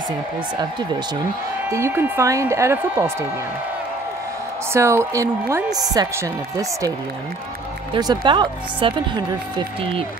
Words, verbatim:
examples of division that you can find at a football stadium. So in one section of this stadium, there's about seven hundred fifty